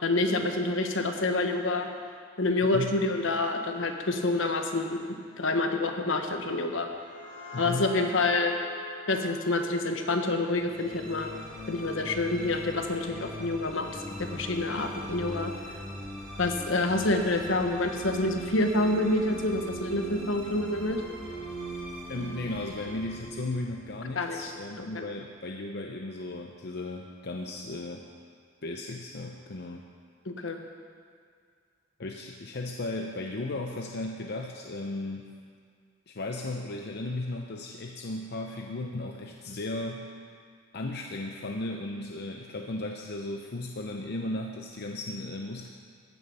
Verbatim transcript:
dann nicht, aber ich unterrichte halt auch selber Yoga in einem Yoga-Studio und da dann halt gezwungenermaßen dreimal die Woche mache ich dann schon Yoga. Aber es ist auf jeden Fall, ich weiß nicht, was du meinst, dieses Entspannte und Ruhige finde ich halt immer, finde ich immer sehr schön, je nachdem, was man natürlich auch in Yoga macht. Es gibt ja verschiedene Arten von Yoga. Was äh, hast du denn für Erfahrungen? Du meintest, du hast nicht so viel Erfahrung mit Meditation, was hast du denn für Erfahrungen schon gesammelt? Ähm, nee, genau, also bei Meditation würde ich noch gar nichts. Gar nicht. Ähm, okay. bei, bei Yoga eben so diese ganz äh, Basics, ja, genau. Okay. Aber ich, ich hätte es bei, bei Yoga auch fast gar nicht gedacht. Ähm, ich weiß noch, oder ich erinnere mich noch, dass ich echt so ein paar Figuren auch echt sehr anstrengend fand. Und äh, ich glaube, man sagt es ja so Fußballern eh immer nach, dass die ganzen äh, Muskeln